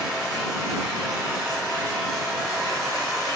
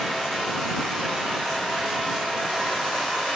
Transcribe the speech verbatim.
(no speech)